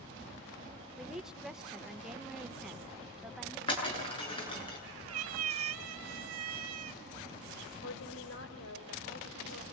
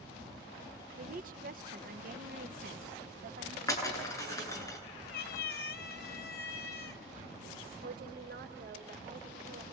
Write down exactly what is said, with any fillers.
The rich question again made sense, but I hesitated. Unfortunately, not. No, that's all.